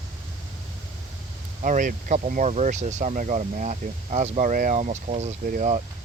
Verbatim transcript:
I'll read a couple more verses, so I'm going to go to Matthew. I was about ready to almost close this video out.